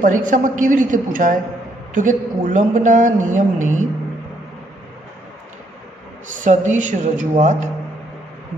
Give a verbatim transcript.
પરીક્ષામાં કેવી રીતે પૂછાય તો કે કુલંબના નિયમની સદિશ રજૂઆત